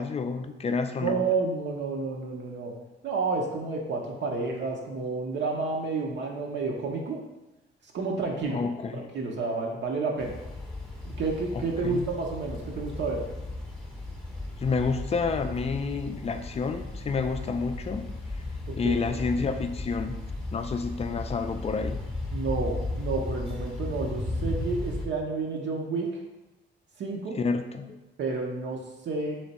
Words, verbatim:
Yo, que era astronauta. No, no, no, no, no, no, no. No, es como de cuatro parejas, como un drama medio humano, medio cómico. Es como tranquilo, Ok, como tranquilo, o sea, vale, vale la pena. ¿Qué, qué, qué te ok. gusta más o menos? ¿Qué te gusta ver? Pues me gusta a mí la acción, sí me gusta mucho. Ok. Y la ciencia ficción. No sé si tengas algo por ahí. No, no, por el momento no. Yo sé que este año viene John Wick cinco, Cierto. pero no sé